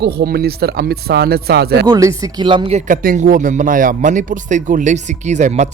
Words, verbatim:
को home minister Amit Shah ने चाहे गो लेसिकी लमगे कतेंगो में मनाया मणिपुर स्टेट गो लेसिकी जाय